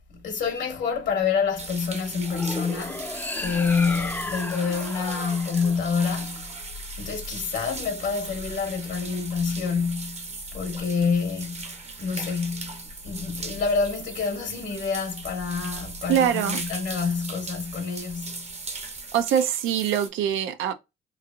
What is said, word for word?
soy mejor para ver a las personas en persona que dentro de una computadora. Entonces quizás me pueda servir la retroalimentación, porque no sé, la verdad me estoy quedando sin ideas para, para claro. Intentar nuevas cosas con ellos. O sea, si lo que...